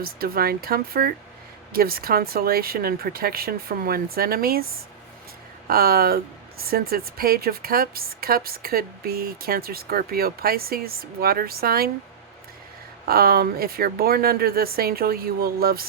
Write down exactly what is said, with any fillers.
gives divine comfort, gives consolation and protection from one's enemies. Uh, since it's Page of Cups, Cups could be Cancer, Scorpio, Pisces, water sign. Um, if you're born under this angel, you will love